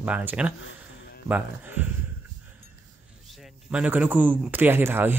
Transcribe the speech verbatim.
បាទអញ្ចឹងណាបាទមកនៅក្នុងគូផ្ទះទៀតហើយ